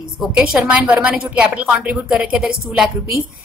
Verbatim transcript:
Okay, Sharma and Verma ने जो capital contribute कर रखे हैं, there is two lakh rupees.